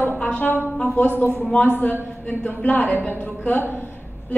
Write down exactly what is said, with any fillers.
Așa a fost o frumoasă întâmplare, pentru că